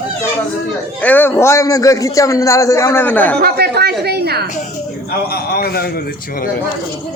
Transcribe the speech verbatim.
এবার ভয় আমি খিচা দাঁড়াচ্ছে আমরা না